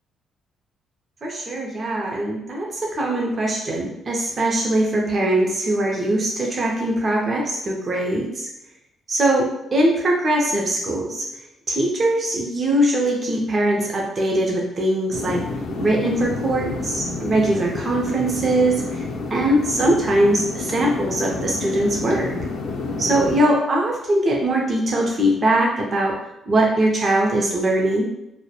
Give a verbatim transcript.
For sure, yeah, and that's a common question, especially for parents who are used to tracking progress through grades. So, in progressive schools, teachers usually keep parents updated with things like written reports, regular conferences, and sometimes samples of the students' work. So, you'll often get more detailed feedback about what your child is learning